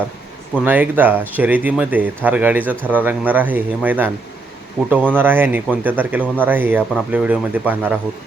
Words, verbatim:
पुन्हा एकदा शर्यतीमध्ये थार गाडीचा थरा रंगणार आहे. हे मैदान कुठं होणार आहे आणि कोणत्या तारखेला होणार आहे हे आपण आपल्या व्हिडिओमध्ये पाहणार आहोत.